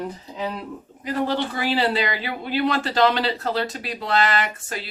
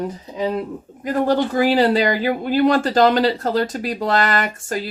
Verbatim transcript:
and get a little green in there. You, you want the dominant color to be black, so you